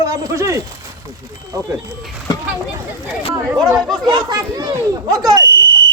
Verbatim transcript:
আপনি খুশি? ওকে বড় ভাই প্রস্তুত? ওকে